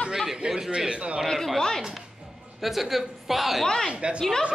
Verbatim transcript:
What would you rate it? What would you rate it? One out of five. One. That's a good five. One. That's you know.